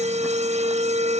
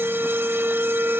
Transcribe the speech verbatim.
(no speech)